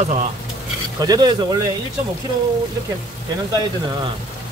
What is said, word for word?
거제도에서 원래 일 점 오 킬로그램 이렇게 되는 사이즈는